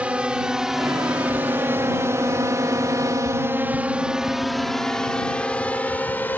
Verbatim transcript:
(no speech)